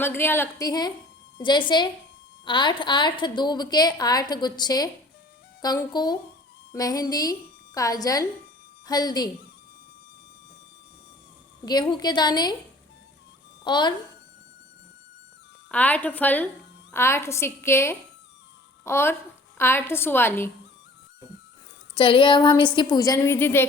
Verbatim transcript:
सामग्रियाँ लगती हैं, जैसे आठ आठ दूब के आठ गुच्छे, कंकु, मेहंदी, काजल, हल्दी, गेहूं के दाने और आठ फल, आठ सिक्के और आठ सुवाली। चलिए अब हम इसकी पूजन विधि देख